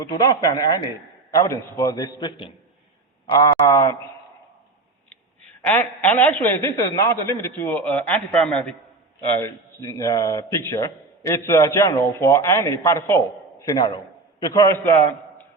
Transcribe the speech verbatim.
We do not find any evidence for this drifting. Uh, and, and actually, this is not limited to uh, antiferrometric uh, uh, picture. It's uh, general for any part four scenario, because uh,